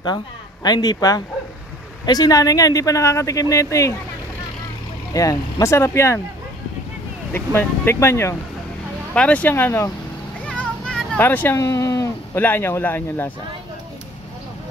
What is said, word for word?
Ito? Ay, hindi pa. Eh, si nanay nga, hindi pa nakakatikim na ito eh. Ayan, masarap yan. Tikman, tikman nyo. Para siyang ano, para siyang, hulaan nyo, hulaan nyo lasa.